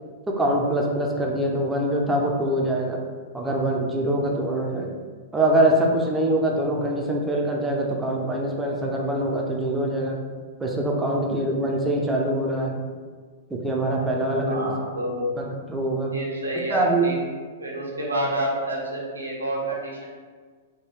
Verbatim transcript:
तो count plus plus कर दिया तो वन जो था वो टू हो जाएगा, अगर वन जीरो होगा तो वन हो जाएगा। और अगर ऐसा कुछ नहीं होगा, दोनों कंडीशन फेल कर जाएगा तो काउंट माइनस माइनस, अगर वन होगा तो जीरो हो जाएगा। वैसे तो काउंट जीरो वन से ही चालू हो रहा है क्योंकि हमारा पहला वाला कंडीशन ट्रू होगा। ये सही है आपकी। फिर उसके बाद आप कंसिडर किए एक और कंडीशन